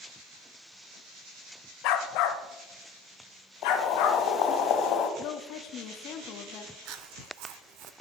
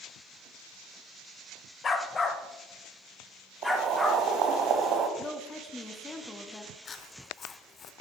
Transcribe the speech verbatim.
Go fetch me a sample of that.